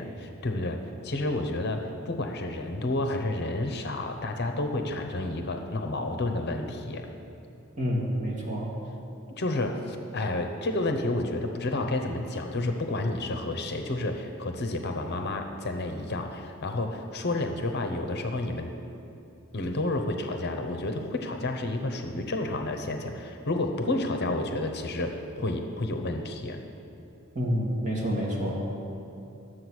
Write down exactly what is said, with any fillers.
对不对？其实我觉得，不管是人多还是人少，大家都会产生一个闹矛盾的问题。嗯，没错。就是，哎，这个问题我觉得不知道该怎么讲。就是不管你是和谁，就是和自己爸爸妈妈在内一样，然后说两句话，有的时候你们。你们都是会吵架的，我觉得会吵架是一个属于正常的现象。如果不会吵架，我觉得其实会会有问题。嗯，没错没错。